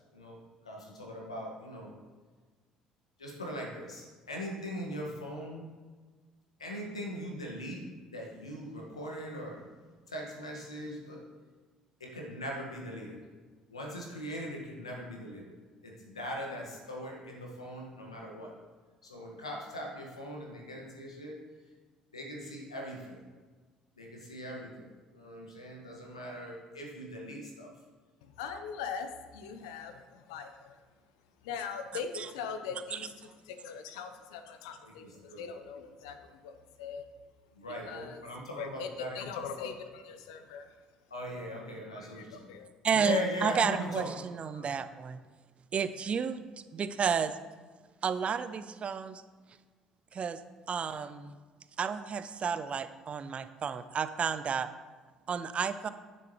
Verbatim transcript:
You know, guys were talking about, you know, just put it like this. Anything in your phone, anything you delete that you recorded or text message, it could never be deleted. Once it's created, it can never be deleted. It's data that's stored in the phone no matter what. So when cops tap your phone and they get into your shit, they can see everything. They can see everything. You know what I'm saying? Doesn't matter if you delete stuff. Unless you have a Bible. Now, they can tell that these two particular accounts was having a conversation, but they don't know exactly what was said. Right. But I'm talking about it, that. They I'm don't save about... it in their server. Oh, yeah, okay. That's what you're saying. And yeah, yeah, I got a question on that one. If you, because a lot of these phones, because um, I don't have satellite on my phone. I found out on the iPhone.